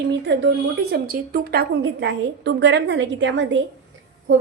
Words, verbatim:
मी इथं दोन मोठे चमचे तूप टाकून घेतलं आहे। तूप गरम झालं की त्यामध्ये